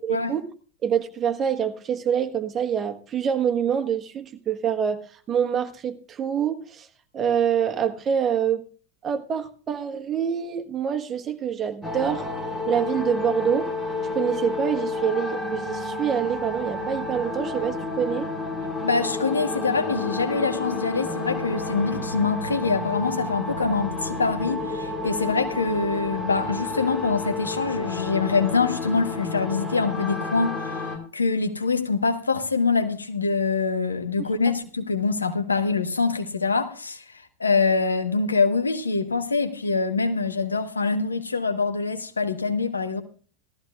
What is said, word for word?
les Ouais. coups, et bah, tu peux faire ça avec un coucher de soleil comme ça, il y a plusieurs monuments dessus. Tu peux faire euh, Montmartre et tout. Euh, après, euh, à part Paris, moi je sais que j'adore la ville de Bordeaux. Je connaissais pas et j'y suis allée, j'y suis allée pardon, il n'y a pas hyper longtemps. Je sais pas si tu connais. Bah, je connais, et cetera, mais j'ai jamais eu la chance d'y aller. C'est vrai que c'est une ville qui m'intrigue et apparemment ça fait un peu comme un petit Paris. Et c'est vrai que bah, justement pendant cet échange, j'aimerais bien justement lui faire visiter un peu des coins que les touristes n'ont pas forcément l'habitude de, de connaître, surtout que bon, c'est un peu Paris, le centre, et cetera. Euh, donc euh, oui, oui, j'y ai pensé. Et puis euh, même, euh, j'adore, enfin la nourriture bordelaise, je sais pas, les cannelés par exemple.